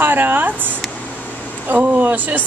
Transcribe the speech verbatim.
Arat. Oh, es ist